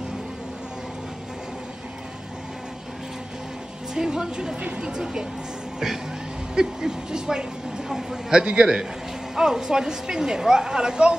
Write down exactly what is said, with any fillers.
two hundred fifty tickets. Just waiting for them to come through. How'd you get it? Oh, so I just spinned it, right? I had a gold